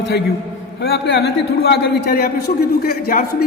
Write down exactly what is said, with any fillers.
થઈ ગયું. હવે આપણે આનાથી થોડું આગળ વિચારીએ. આપણે શું કીધું કે જ્યાર સુધી